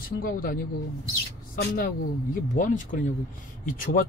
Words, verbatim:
친구하고 다니고 쌈나고 이게 뭐하는 짓거리냐고. 이 좁아